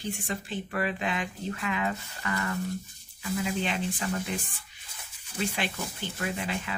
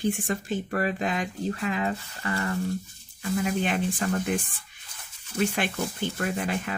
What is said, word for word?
pieces of paper that you have. Um, I'm going to be adding some of this recycled paper that I have